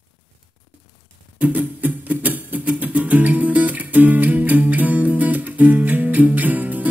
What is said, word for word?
(no speech)